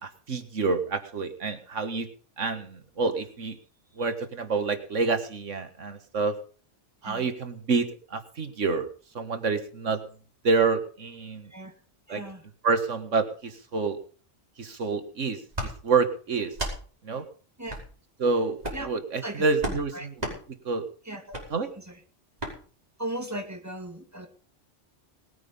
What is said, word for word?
a figure actually, and how you and well, if we were talking about like legacy and, and stuff, how you can beat a figure, someone that is not there in like in person, but his soul, his soul is, his work is, you know. Yeah. So Yeah. what I think Like a that's the ghost, right? reason because, Yeah. tell me. I'm sorry. Almost like a ghost. Uh,